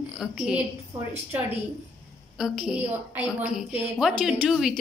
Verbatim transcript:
okay. need for study. Okay. We, I okay. want pay what you do with